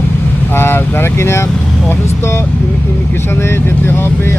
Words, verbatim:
আর যারা কিনা অসুস্থ ইমিগ্রেশনে যেতে হবে